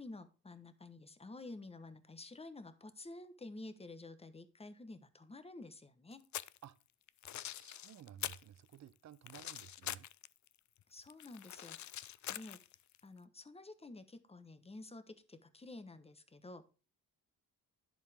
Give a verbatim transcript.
海の真ん中にですね、青い海の真ん中に白いのがポツンって見えてる状態で一回船が止まるんですよね。あ、そうなんですね。そこで一旦止まるんですね。そうなんですよ。で、あの、その時点で結構ね、幻想的っていうか綺麗なんですけど、